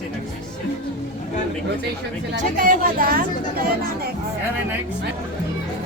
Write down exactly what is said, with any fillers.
Rotation sila. Check kayo, madam. Kayo na next. Kaya next.